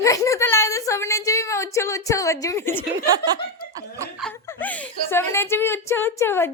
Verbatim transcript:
ਮੈਨੂੰ ਤਾਂ ਲੱਗਦਾ ਸੁਪਨੇ 'ਚ ਵੀ ਮੈਂ ਉਛਲ ਉਛਲ ਵੱਜੂਗੀ। ਸੁਪਨੇ 'ਚ ਵੀ ਉਛਲ ਉਛਲ ਵੱਜ